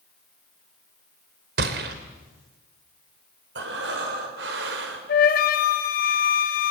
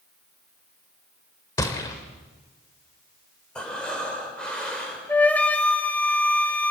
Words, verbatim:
(no speech)